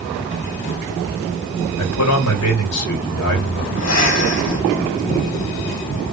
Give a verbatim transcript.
I put on my bathing suit and dived in the pool.